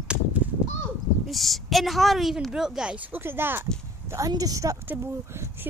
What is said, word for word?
Oh. And Haru even broke, guys. Look at that. The indestructible